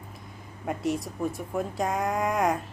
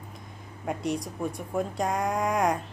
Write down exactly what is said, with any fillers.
บัดดีสุปุสุคนจ้า